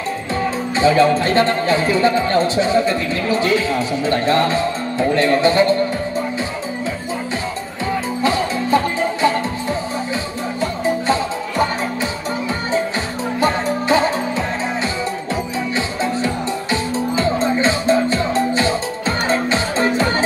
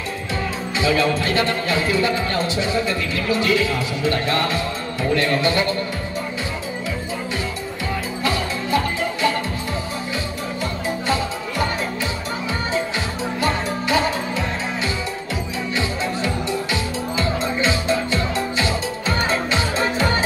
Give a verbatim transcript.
又又睇得又跳得又唱得嘅電影公子啊，送俾大家，好靚嘅歌曲。